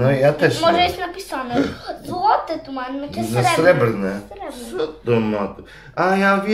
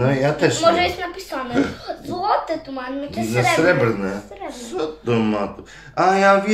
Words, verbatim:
No ja też Może nie. jest napisane. Złote tu mamy, czy srebrne? Srebrne. Srebrne. Co to ma tu? A ja wiem.